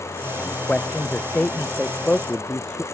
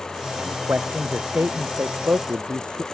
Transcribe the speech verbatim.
Questions or statements they spoke would be